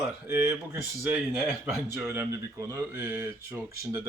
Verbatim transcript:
Bugün size yine bence önemli bir konu. Çoğu kişinin de